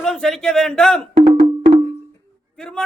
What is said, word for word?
செழிக்க வேண்டும். திருமண